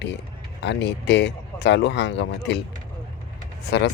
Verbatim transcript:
आणि ते चालू हंगामातील सरासरी